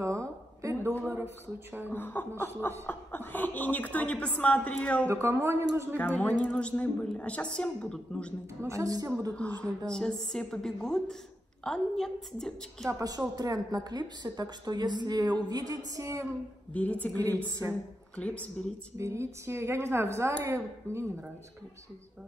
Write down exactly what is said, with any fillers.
Да, пять долларов случайно нашлось. И никто не посмотрел. Да кому они нужны кому были? Кому они нужны были? А сейчас всем будут нужны. Ну, сейчас они... всем будут нужны, да. Сейчас все побегут. А нет, девочки. Да, пошел тренд на клипсы, так что если mm-hmm. увидите, берите клипсы. Клипсы берите. Берите. Я не знаю, в Заре мне не нравятся клипсы.